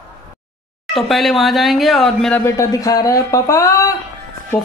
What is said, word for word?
तो पहले वहां जाएंगे और मेरा बेटा दिखा रहा है पापा वो